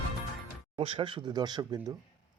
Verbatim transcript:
নমস্কার শুধু দর্শকবৃন্দ,